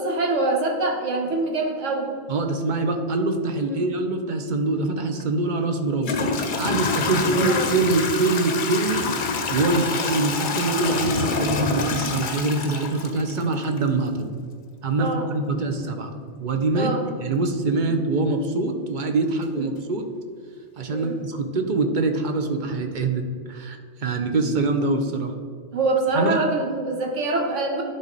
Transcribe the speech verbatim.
قصة حلوة صدق، يعني فيلم جامد قوي. اه ده اسمعي بقى، قال له افتح الايه، قال له افتح الصندوق ده، فتح الصندوق لقى راس مراته، قعد يستفز يقول البطيئة السبعة لحد اما قتل، اما فتح البطيئة السبعة ودي مات، يعني بص مات وهو مبسوط وقاعد يضحك ومبسوط عشان نفذ خطته، والتاني اتحبس وهيتقتل. يعني قصة جامدة قوي بصراحة. هو بصراحة راجل ذكي يا رب.